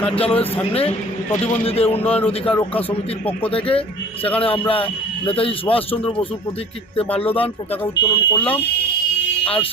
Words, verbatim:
কার্যালয়ের সামনে প্রতিবন্ধীদের উন্নয়ন অধিকার রক্ষা সমিতির পক্ষ থেকে সেখানে আমরা নেতাজি সুভাষচন্দ্র বসুর প্রতিকৃতিতে মাল্যদান পতাকা উত্তোলন করলাম। আর